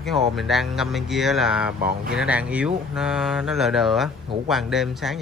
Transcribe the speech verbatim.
Cái hồ mình đang ngâm bên kia là bọn kia nó đang yếu, nó nó lờ đờ á, ngủ qua đêm sáng